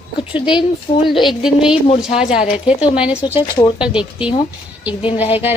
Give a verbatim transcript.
कुछ दिन फूल एक दिन में ही मुरझा जा रहे थे, तो मैंने सोचा छोड़ कर देखती हूँ, एक दिन रहेगा